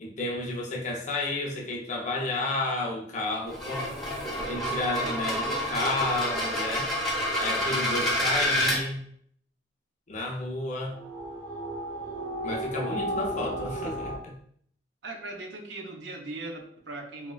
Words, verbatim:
Em termos de você quer sair, você quer ir trabalhar, o carro, entre a, né, o carro, né? É perigoso cair na rua. Mas fica bonito na foto. Acredito que no dia a dia, para quem